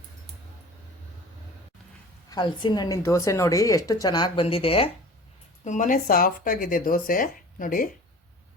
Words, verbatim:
ಹಲಸಿನ ಹಣ್ಣಿನ ದೋಸೆ ನೋಡಿ ಎಷ್ಟು ಚೆನ್ನಾಗಿ ಬಂದಿದೆ. ತುಂಬಾ ಸಾಫ್ಟಾಗಿದೆ ದೋಸೆ ನೋಡಿ.